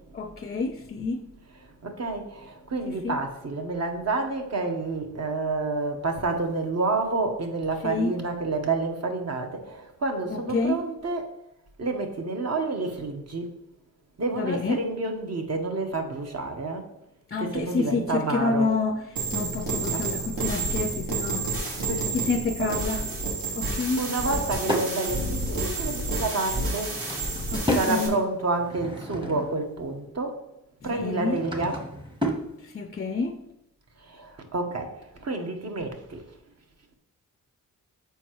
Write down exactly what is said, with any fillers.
Ok, sì. Ok? Quindi Sì, sì. passi le melanzane che hai eh, passato nell'uovo e nella Sì. farina, che le hai belle infarinate. Quando Ok. sono pronte, le metti nell'olio e le friggi. Va Devono essere bene. imbiondite, non le fai bruciare, eh? Ah, Perché ok, sennò sì, sì, diventa cercherò, amaro. no, non posso bruciare la cucina scherzi, se no si sente calda. Ok, Una volta che le hai belle fritte, le metti da parte. Sarà ok, pronto anche il sugo a quel punto. Prendi la sì, teglia. sì, ok, Ok, quindi ti metti